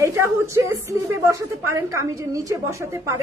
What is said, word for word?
এটা হচ্ছে স্লিভে বসাতে পারেন, কামিজের নিচে বসাতে পারেন।